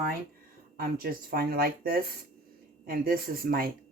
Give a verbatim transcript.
line. I'm just fine like this. And this is my